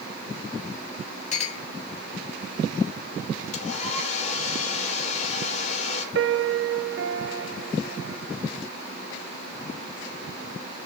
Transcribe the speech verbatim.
(no speech)